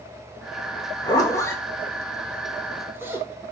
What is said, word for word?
(no speech)